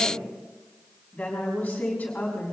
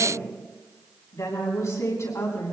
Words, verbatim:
then I will say to others,